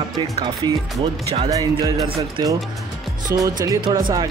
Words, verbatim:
यहाँ पे काफ़ी बहुत ज़्यादा एंजॉय कर सकते हो। सो चलिए थोड़ा सा